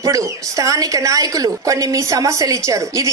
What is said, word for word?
ఇప్పుడు స్థానిక నాయకులు కొన్ని మీ సమస్యలు ఇచ్చారు. ఇది